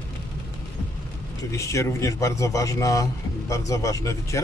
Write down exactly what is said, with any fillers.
Oczywiście również bardzo ważna, bardzo ważne wycieranie.